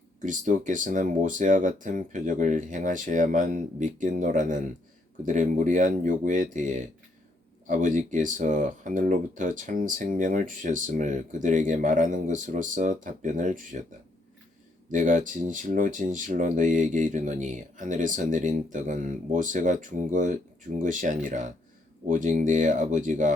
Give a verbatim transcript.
그리스도께서는 모세와 같은 표적을 행하셔야만 믿겠노라는 그들의 무리한 요구에 대해 아버지께서 하늘로부터 참 생명을 주셨음을 그들에게 말하는 것으로서 답변을 주셨다. 내가 진실로 진실로 너희에게 이르노니 하늘에서 내린 떡은 모세가 준, 것, 준 것이 아니라 오직 내 아버지가